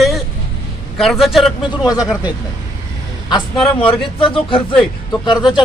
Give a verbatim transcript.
कर्जाच्या रकमेतून वजा करता येत नाही. असणारा मॉर्गेजचा जो खर्च आहे तो कर्जाच्या